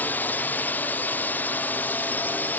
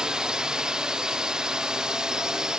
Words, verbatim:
(no speech)